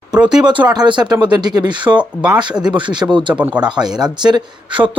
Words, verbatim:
প্রতি বছর আঠারোই সেপ্টেম্বর দিনটিকে বিশ্ব বাঁশ দিবস হিসেবে উদযাপন করা হয়। রাজ্যের সত্তর